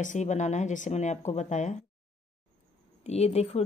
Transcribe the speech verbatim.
ऐसे ही बनाना है जैसे मैंने आपको बताया। ये देखो